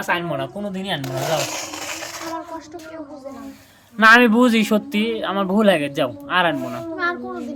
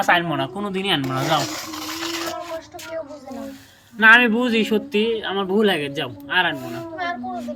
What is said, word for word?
আনবো না, কোনোদিনই আনবো না, যাও। আমার কষ্ট কেউ বুঝে না। না আমি বুঝি, সত্যি আমার ভুল হয়ে গেছে, যাও আর আনবো না।